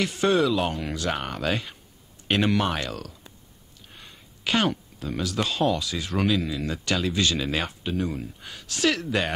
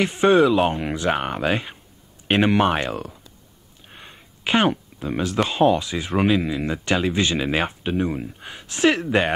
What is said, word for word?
furlongs are they in a mile? Count them as the horses run in in the television in the afternoon. Sit there